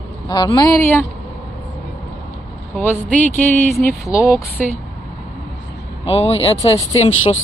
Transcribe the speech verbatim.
армерія, гвоздики різні, флокси. Ой, а це з цим що